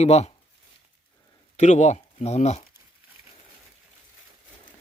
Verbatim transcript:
이봐, 들어봐. 나왔나?